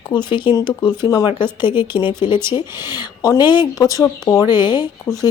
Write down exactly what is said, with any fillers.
কুলফি কিন্তু কুলফি মামার কাছ থেকে কিনে ফেলেছি। অনেক বছর পরে কুলফি